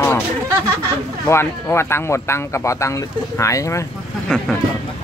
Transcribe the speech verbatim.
เมื่อวานเมื่อวานตังค์หมดตังค์กระเป๋าตังค์หายใช่ไหม